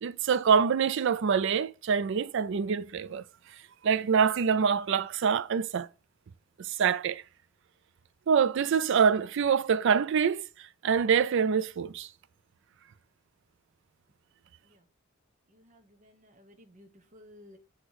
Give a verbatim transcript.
It's a combination of Malay, Chinese, and Indian flavors, like nasi lemak, laksa, and sa- satay. So this is a few of the countries and their famous foods. Yeah, you have given a very beautiful